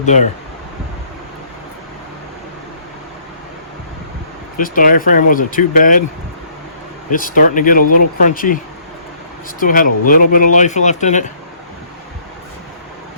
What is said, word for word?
There. This diaphragm wasn't too bad. It's starting to get a little crunchy. Still had a little bit of life left in it.